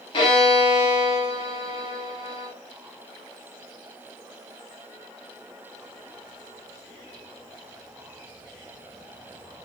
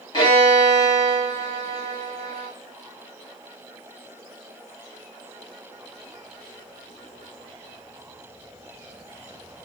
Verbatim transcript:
(no speech)